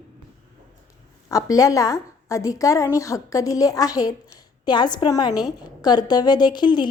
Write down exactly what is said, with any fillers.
आपल्याला अधिकार आणि हक्क दिले आहेत त्याचप्रमाणे कर्तव्य देखील दिले